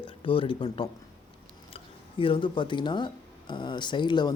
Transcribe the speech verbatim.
Door ready பண்ணிட்டோம். இதில் வந்து பார்த்திங்கன்னா சைடில் வந்து